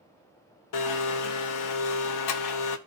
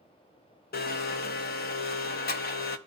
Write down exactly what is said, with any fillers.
(no speech)